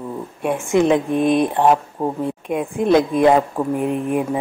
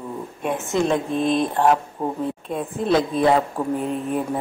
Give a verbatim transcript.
कैसी लगी आपको कैसी लगी आपको मेरी ये